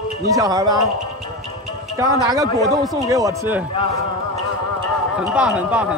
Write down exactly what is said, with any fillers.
你小孩吧，刚刚拿个果冻送给我吃，很棒很棒很。